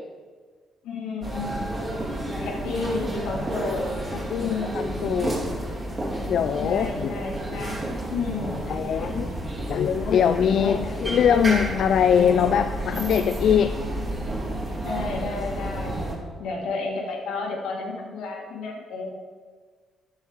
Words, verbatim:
Hmm,แฮปปี้มีความสุขมีความสุขเดี๋ยวเดี๋ยวมีเรื่องอะไรเราแบบมาอัปเดตกันอีกเดี๋ยวเธอเองจะไปต่อเดี๋ยวปอจะไปทำธุระที่นั่นเอง